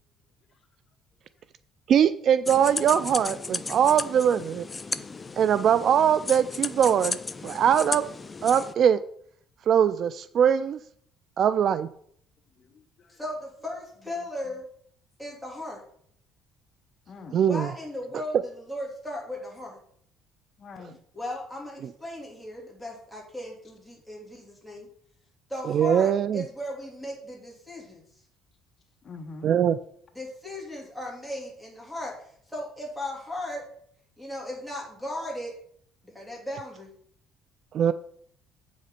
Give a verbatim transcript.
Keep and guard your heart with all diligence, and above all that you guard, for out of, of it flows the springs of life. So the first pillar is the heart. Mm. Why in the world did the Lord start with the heart? Right. Well, I'm going to explain it here the best I can through G- in Jesus' name. The heart yeah. is where we make the decisions. Mm-hmm. Yeah. Decisions are made in the heart. So if our heart, you know, is not guarded, there's that boundary. Yeah.